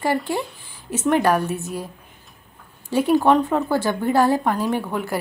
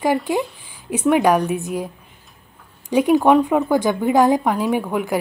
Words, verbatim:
करके इसमें डाल दीजिए। लेकिन कॉर्नफ्लोर को जब भी डालें पानी में घोल कर